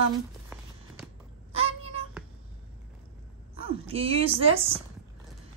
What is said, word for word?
Um, and you know, oh, you use this